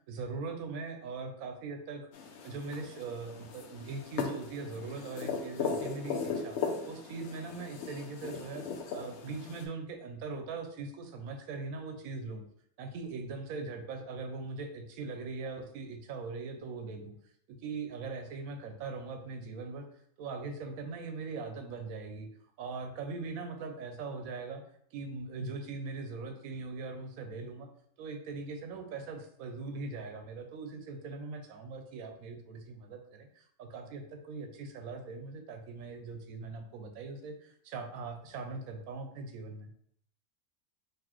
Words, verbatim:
ज़रूरत हूँ मैं और काफ़ी हद तक जो मेरे श अ, एक चीज़ होती है ज़रूरत और एक चीज़ होती है मेरी इच्छा। उस चीज़ में ना मैं इस तरीके से जो है अ, बीच में जो उनके अंतर होता है उस चीज़ को समझ कर ही ना वो चीज़ लूँ। ना कि एकदम से झटपट अगर वो मुझे अच्छी लग रही है, उसकी इच्छा हो रही है तो वो ले लूँ। क्योंकि अगर ऐसे ही मैं करता रहूँगा अपने जीवन भर तो आगे चलकर ना ये मेरी आदत बन जाएगी। और कभी भी ना मतलब ऐसा हो जाएगा कि उम, जो चीज़ मेरी ज़रूरत की नहीं होगी और मैं उसे ले लूँगा तो एक तरीके से ना वो पैसा फ़ज़ूल ही जाएगा मेरा। तो उसी सिलसिले में मैं चाहूँगा कि आप मेरी थोड़ी-सी मदद करें और काफ़ी हद तक कोई अच्छी सलाह दें मुझे ताकि मैं जो चीज़ मैंने आपको बताई उसे शा अ, शामिल कर पाऊँ अपने जीवन में।